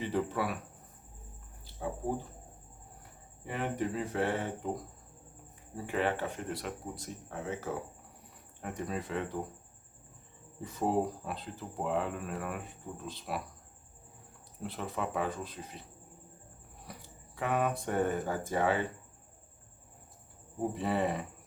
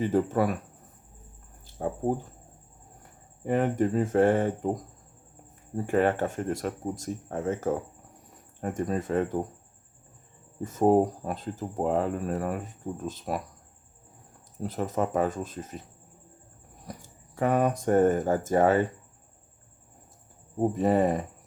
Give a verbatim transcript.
puis de prendre la poudre et un demi-verre d'eau, une cuillère à café de cette poudre-ci avec euh, un demi-verre d'eau. Il faut ensuite boire le mélange tout doucement. Une seule fois par jour suffit. Quand c'est la diarrhée ou bien